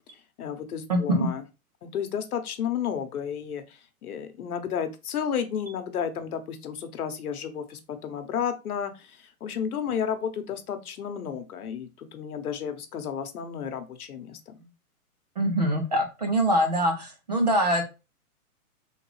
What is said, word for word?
э, вот из Мгм. дома. Ну, то есть достаточно много. И, э, иногда это целые дни, иногда я там, допустим, с утра съезжу в офис, потом обратно. В общем, дома я работаю достаточно много. И тут у меня даже, я бы сказала, основное рабочее место. Мгм. Так, поняла, да. Ну да,